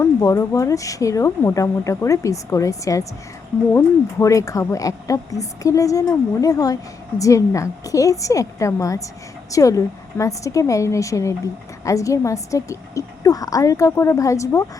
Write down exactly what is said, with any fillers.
বড় বড় সেরও মোটা মোটা করে পিস করেছি। আজ মন ভরে খাবো, একটা পিস খেলে যেন মনে হয় যে না খেয়েছি একটা মাছ। চলুন মাছটাকে ম্যারিনেশনে দিই। আজকের মাছটাকে একটু হালকা করে ভাজবো।